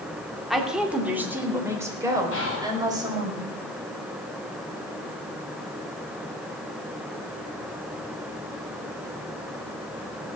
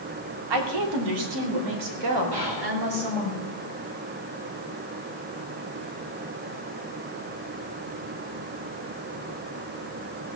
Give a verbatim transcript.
I can't understand what makes it go, unless someone...